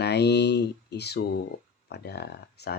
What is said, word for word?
mengenai isu pada saat